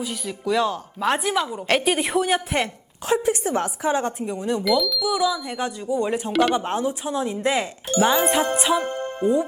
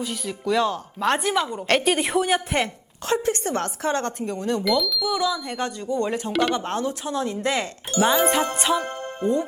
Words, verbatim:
보실 수 있고요. 마지막으로 에뛰드 효녀템 컬픽스 마스카라 같은 경우는 원 플 원 해가지고 원래 정가가 만 오천 원인데 만 사천 오백